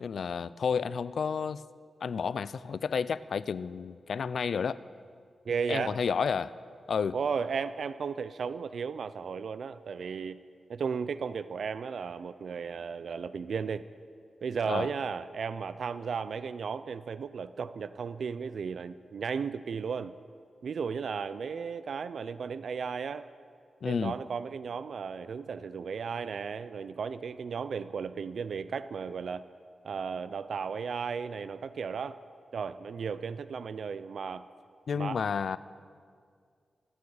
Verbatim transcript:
Nên là thôi anh không có anh bỏ mạng xã hội cách đây chắc phải chừng cả năm nay rồi đó. Ghê Em còn vậy. theo dõi à? Ừ. Ôi, em em không thể sống mà thiếu mạng xã hội luôn á, tại vì nói chung cái công việc của em á là một người à, gọi là lập trình viên đi. Bây giờ Ờ. nhá, em mà tham gia mấy cái nhóm trên Facebook là cập nhật thông tin cái gì là nhanh cực kỳ luôn. Ví dụ như là mấy cái mà liên quan đến a i á, trên đó nó Ừ. có mấy cái nhóm mà hướng dẫn sử dụng a i này, rồi có những cái cái nhóm về của lập trình viên về cách mà gọi là à, đào tạo a i này nó các kiểu đó. Trời, nó nhiều kiến thức lắm anh ơi, mà Nhưng mà mà